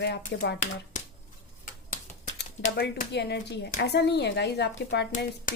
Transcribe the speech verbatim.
आपके partner. Double two की energy है। ऐसा नहीं है गाइज आपके पार्टनर